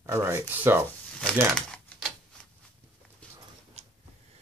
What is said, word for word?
All right, so again,